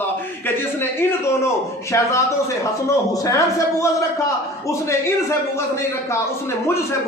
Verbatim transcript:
कि जिसने इन दोनों शहजादों से हसन और हुसैन से बुग़्ज़ रखा, उसने इनसे बुग़्ज़ नहीं रखा, उसने मुझसे